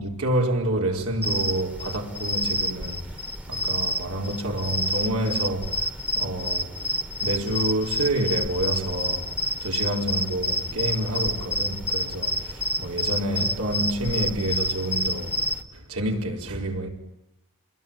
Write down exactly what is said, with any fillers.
육 개월 정도 레슨도 받았고 지금은 아까 말한 것처럼 동호회에서 어, 매주 수요일에 모여서 두 시간 정도 게임을 하고 있거든. 그래서 뭐 예전에 했던 취미에 비해서 조금 더 재밌게 즐기고 있는